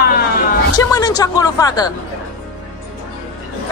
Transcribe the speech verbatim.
Ce mănânci acolo, fată?